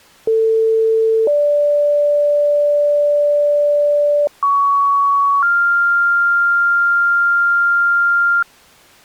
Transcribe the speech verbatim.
(no speech)